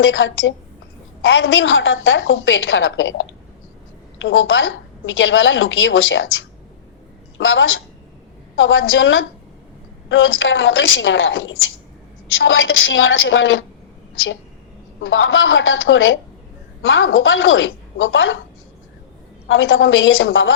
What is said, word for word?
দেখাচ্ছে। একদিন হঠাৎ তার খুব পেট খারাপ হয়ে গেল। গোপাল বিকেলবেলা লুকিয়ে বসে আছে। বাবা সবার জন্য রোজকার মতোই সিঙ্গারা আনিয়েছে। সবাই তো সিঙ্গারা সেবা নিচ্ছে। বাবা হঠাৎ করে, মা গোপাল কই? গোপাল? আমি তখন বেরিয়েছি, বাবা